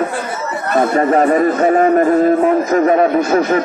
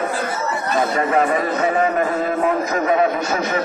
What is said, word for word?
আপনাকে আবারই সালাম এবং মঞ্চে যারা বিশেষ